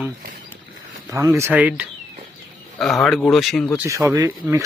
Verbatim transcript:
ভাঙ্গি সাইড হাড় গুঁড়ো শিং করছি সবই মিক্স